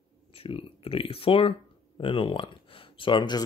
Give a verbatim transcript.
two, three, four, and a one. So I'm just